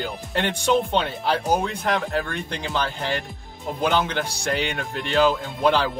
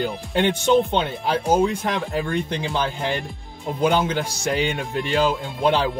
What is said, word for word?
And it's so funny, I always have everything in my head of what I'm gonna say in a video and what I want.